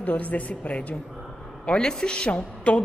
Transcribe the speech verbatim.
Desse prédio. Olha esse chão todo